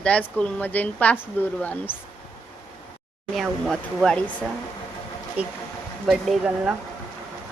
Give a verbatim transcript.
બધા સ્કૂલમાં જઈને પાછું દોરવાનું છે. આવું માથું વાળી છે એક બર્થડે ગર્લનો.